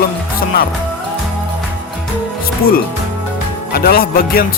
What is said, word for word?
senar. Spool adalah bagian